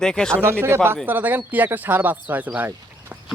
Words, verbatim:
দেখে শুনে নিতে পারবে। বাচ্চারা দেখেন কি একটা সার বাচ্চা হয়েছে ভাই।